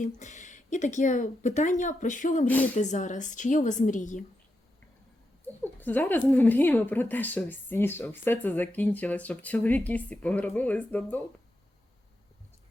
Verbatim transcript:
І таке питання, про що ви мрієте зараз? Чи є у вас мрії? Зараз ми мріємо про те, що всі, щоб все це закінчилось, щоб чоловіки всі повернулись додому.